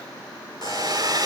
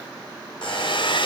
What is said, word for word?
(no speech)